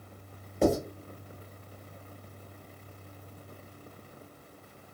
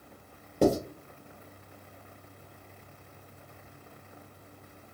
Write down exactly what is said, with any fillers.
(no speech)